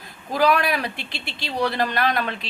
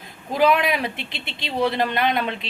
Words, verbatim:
குர்ஆனை நம்ம திக்கி திக்கி ஓதுனோம்னா நம்மளுக்கு